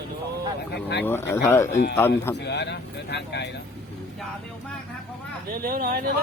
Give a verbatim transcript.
โอ้ไอ้ท้ายตันครับเสือนะเดินทางไกลแล้วอย่าเร็วมากนะเพราะว่าเร็วๆหน่อยเร็ว